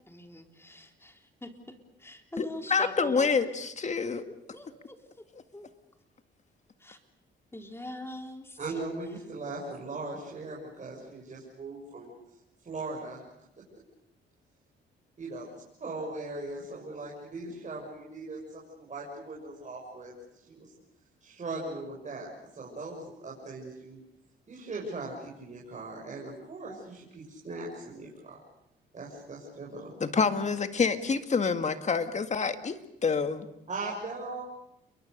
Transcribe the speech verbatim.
I mean, a little not the witch, too. Yes. I know we used to laugh at Laura Sher because she just moved from Florida. You know, this cold area, so we're like, you need a shovel, you need something to wipe the windows off with. She was struggling with that. So those are things you you should try to keep in your car. And of course, you should keep snacks in your car. That's that's pivotal. The problem is I can't keep them in my car because I eat them. I know.